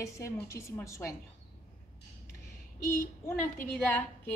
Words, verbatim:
Muchísimo el sueño. Y una actividad que